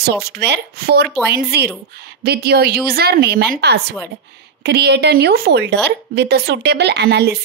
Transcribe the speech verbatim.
Software four point oh with your username and password. Create a new folder with a suitable analysis